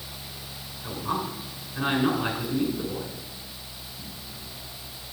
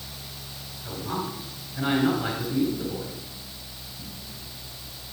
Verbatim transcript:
I will not, and I am not likely to meet the boy.